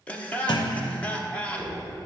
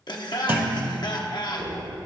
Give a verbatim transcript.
(no speech)